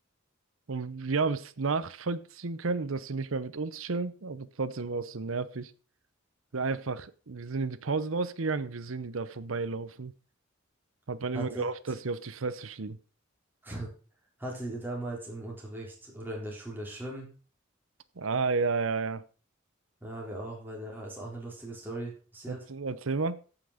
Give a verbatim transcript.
Und wir haben es nachvollziehen können, dass sie nicht mehr mit uns chillen, aber trotzdem war es so nervig. Wir einfach, wir sind in die Pause rausgegangen, wir sehen die da vorbeilaufen. Hat man immer Hatte, gehofft, dass sie auf die Fresse fliegen. hattet ihr damals im Unterricht oder in der Schule Schwimmen? Ah, ja, ja, ja. Ja, wir auch, weil da ist auch eine lustige Story passiert. Erzähl, erzähl mal.